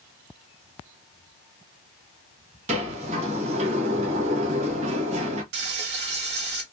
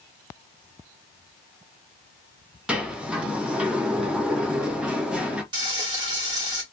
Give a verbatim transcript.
(no speech)